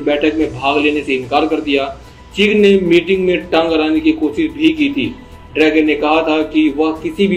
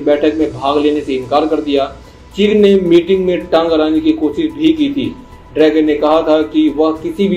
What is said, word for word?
बैठक में भाग लेने से इनकार कर दिया। चिंग ने मीटिंग में टांग अड़ाने की कोशिश भी की थी। ड्रैगन ने कहा था कि वह किसी भी